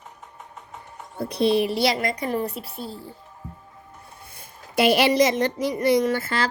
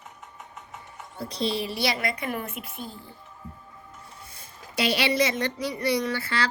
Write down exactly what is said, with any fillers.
โอเคเรียกนักธนูสิบสี่ใจแอนเลือดลดนิดนึงนะครับ